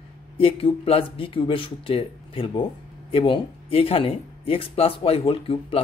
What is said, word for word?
এ cube plus B কিউবের সূত্রে ফেলব এবং এখানে x plus Y whole cube plus